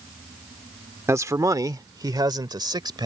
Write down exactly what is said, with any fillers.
As for money, he hasn't a sixpence.